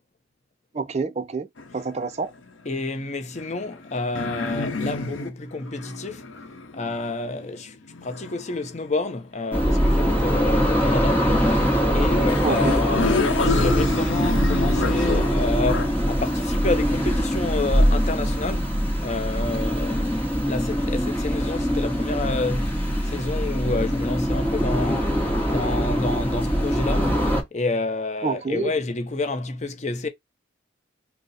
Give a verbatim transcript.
OK, OK, très intéressant. Et mais sinon, heu, là beaucoup plus compétitif, heu, je je pratique aussi le snowboard, heu, parce que j'habite, heu, au Canada et heu, j'ai récemment commencé, heu, à participer à des compétitions, heu, internationales. Heu, là cette cette saison, c'était la première re saison où, heu, je me lançais un peu dans dans dans dans ce projet-là et heu et OK. ouais, j'ai découvert un petit peu ce que c'est.